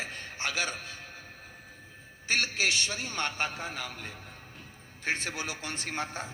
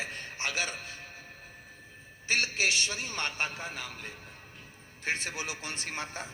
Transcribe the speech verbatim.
अगर तिलकेश्वरी माता का नाम लेकर, फिर से बोलो कौन सी माता?